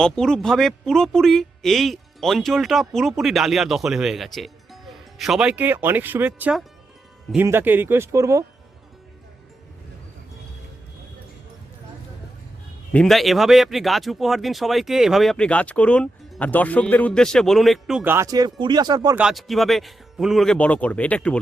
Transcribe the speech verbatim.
অপরূপভাবে পুরোপুরি এই অঞ্চলটা পুরোপুরি ডালিয়ার দখলে হয়ে গেছে। সবাইকে অনেক শুভেচ্ছা। ভীমদাকে রিকোয়েস্ট করব, ভীমদা এভাবে আপনি গাছ উপহার দিন সবাইকে, এভাবে আপনি গাছ করুন। আর দর্শকদের উদ্দেশ্যে বলুন একটু গাছের কুড়ি আসার পর গাছ কিভাবে ফুলগুলোকে বড় করবে, এটা একটু বলুন।